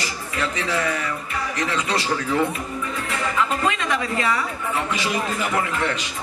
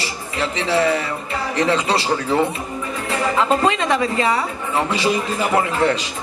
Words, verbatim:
Γιατί είναι, είναι εκτός χωριού. Από πού είναι τα παιδιά? Νομίζω ότι είναι από Νιβές.